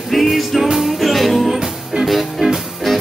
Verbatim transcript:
Please don't go.